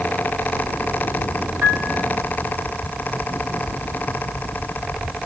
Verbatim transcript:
(no speech)